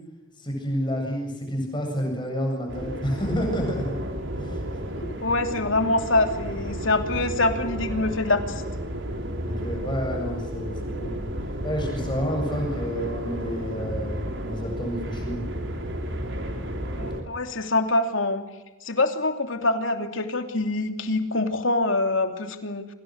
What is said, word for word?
ce qui, ce qui se passe à l'intérieur de ma tête. Ouais, c'est vraiment ça. C'est un peu, c'est un peu l'idée que je me fais de l'artiste. Okay. Ouais, ouais, non, c'est... Ouais, je trouve ça vraiment fun qu'on ait les atomes de chou. Ouais, c'est sympa. Enfin, c'est pas souvent qu'on peut parler avec quelqu'un qui, qui comprend euh, un peu ce qu'on...